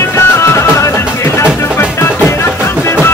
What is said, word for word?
(no speech)